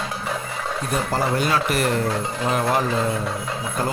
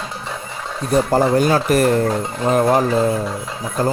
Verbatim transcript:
இதை பல வெளிநாட்டு வாழ் மக்களும்